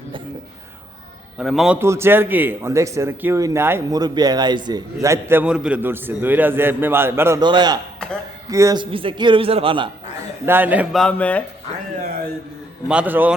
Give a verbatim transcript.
মানে মামা তুলছে আর কি দেখছে কেউই নাই, মুরব্বী গাইছে, যাইতে মুরব্বীরে ধরছে, ধইরা যে বেড়া ডরায়া কি পিছে কি পিছার ফানা ডাইনে বামে মাথা সব